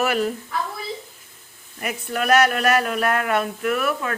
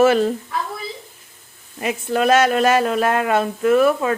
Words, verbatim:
Abul. Next, Lola, Lola, Lola, round two for